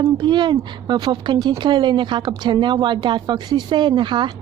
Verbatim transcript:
เพื่อนๆมาพบกันเช่นเคยเลยนะคะกับ Channel วาดา Foxy เซ่นะคะ